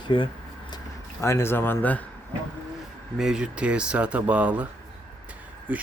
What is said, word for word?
Köy aynı zamanda mevcut tesisata bağlı üç